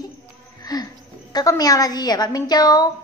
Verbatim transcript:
Cái con mèo là gì hả bạn Minh Châu?